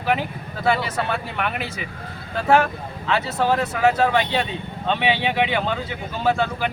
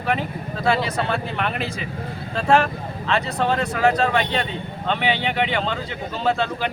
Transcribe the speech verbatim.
તથા અન્ય સમાજની માંગણી છે તથા આજે સવારે સાડા ચાર વાગ્યાથી અમે અહીંયા ગાડી અમારું જે ઘોઘંબા તાલુકાની